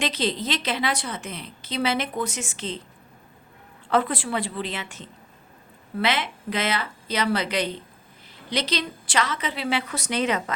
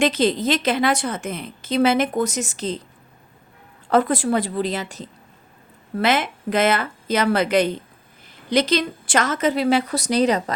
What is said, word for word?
देखिए, ये कहना चाहते हैं कि मैंने कोशिश की और कुछ मजबूरियां थी, मैं गया या मैं गई, लेकिन चाह कर भी मैं खुश नहीं रह पाई।